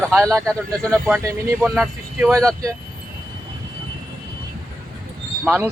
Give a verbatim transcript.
High এলাকায় তো স্টেশনের পয়েন্টে মিনি বন্যার সৃষ্টি হয়ে যাচ্ছে। মানুষ